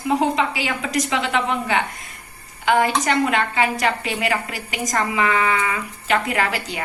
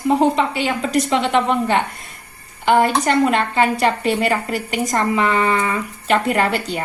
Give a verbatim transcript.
mau pakai yang pedes banget apa enggak. Uh, ini saya menggunakan cabai merah keriting sama cabai rawit ya.